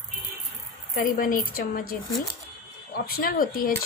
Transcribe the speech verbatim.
करीबन एक चम्मच जितनी, ऑप्शनल होती है